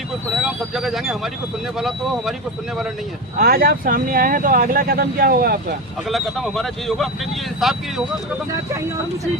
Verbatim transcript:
को सुनेगा, हम सब जगह जाएंगे, हमारी को सुनने वाला तो हमारी को सुनने वाला नहीं है। आज आप सामने आए हैं तो अगला कदम क्या होगा आपका? अगला कदम हमारा चाहिए होगा, अपने लिए इंसाफ के लिए होगा।